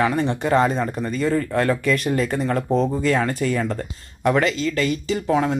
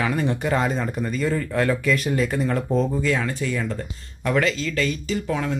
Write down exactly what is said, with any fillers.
ആണ് നിങ്ങൾക്ക് റാലി നടക്കുന്നത്. ഈ ഒരു ലൊക്കേഷനിലേക്ക് നിങ്ങൾ പോകുകയാണ് ചെയ്യേണ്ടത്. അവിടെ ഈ ഡേറ്റിൽ പോകണമെന്ന്